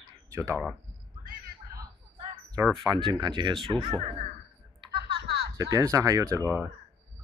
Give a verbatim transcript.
就到了。这儿环境看起很舒服，这边上还有这个